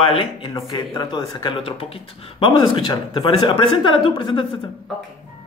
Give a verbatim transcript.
vale, en lo que sí. trato de sacarle otro poquito. Vamos a escucharlo, ¿te parece? Preséntala tú, preséntate tú. Ok.